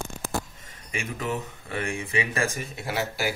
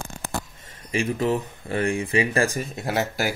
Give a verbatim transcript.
এই দুটো ভেন্ট আছে, এখানে একটা